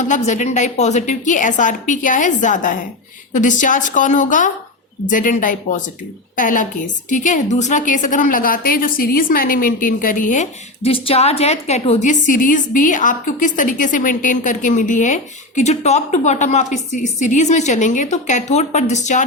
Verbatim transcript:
मतलब Z N type positive की SRP क्या है, ज्यादा है, तो डिस्चार्ज कौन होगा, जेड एन टाइप पॉजिटिव, पहला केस। ठीक है, दूसरा केस अगर हम लगाते हैं, जो सीरीज मैंने मेंटेन करी है, डिस्चार्ज एट कैटोजियस सीरीज भी आपको किस तरीके से मेंटेन करके मिली है कि जो टॉप टू बॉटम आप इस, इस सीरीज में चलेंगे तो कैथोड पर डिस्चार्ज